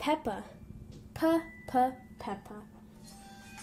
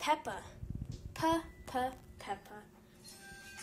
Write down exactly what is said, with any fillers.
Peppa. P, p, Peppa.